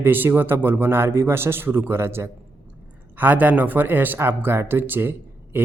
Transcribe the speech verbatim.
বেশি কথা বলবো না, আরবি ভাষা শুরু করা যাক। হাদা নফর এশ আবগার্ড হচ্ছে